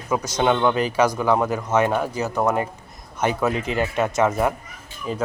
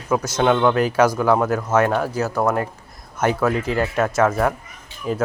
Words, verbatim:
প্রফেশনালভাবে এই কাজগুলো আমাদের হয় না, যেহেতু অনেক হাই কোয়ালিটির একটা চার্জার।